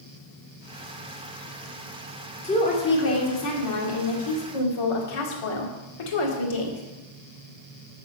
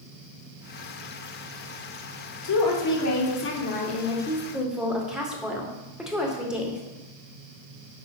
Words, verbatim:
Two or three grains of sand lye in a teaspoonful of castor oil for two or three days.